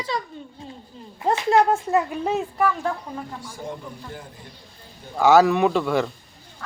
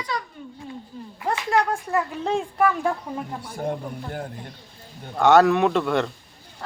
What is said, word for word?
बसल्या बसल्या लईच काम दाखवू नका मला. आण मुठभर